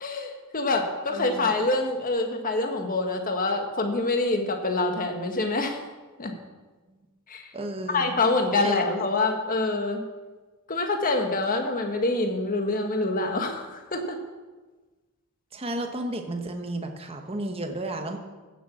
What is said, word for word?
คือแบบก็คล้ายๆเรื่องเออคล้ายๆเรื่องของโบนะแต่ว่าคนที่ไม่ได้ยินกลับเป็นเราแทนไม่ใช่ไหม เออใช่เขาเหมือนกันแหละเพใช่ราะว่าเออก็ไม่เข้าใจเหมือนกันว่าทำไมไม่ได้ยินไม่รู้เรื่องไม่รู้ราว ใช่แล้วตอนเด็กมันจะมีแบบข่าวพวกนี้เยอะด้วยอ่ะแล้ว